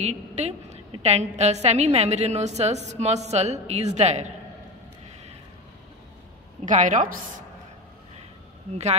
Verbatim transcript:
uh, semimembranosus muscle is there? Gyrops.